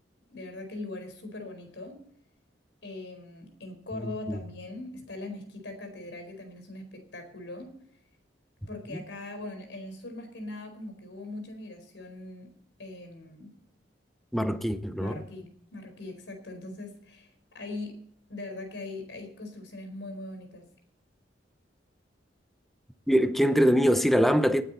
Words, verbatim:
De verdad que el lugar es súper bonito. En, en Córdoba Ujú, también está la Mezquita Catedral, que también es un espectáculo, porque ujú, acá, bueno, en el sur más que nada como que hubo mucha migración eh, marroquí, ¿no? marroquí, marroquí, exacto. Entonces, hay, de verdad que hay, hay construcciones muy, muy bonitas. Qué, qué entretenido. Sí, la Alhambra tiene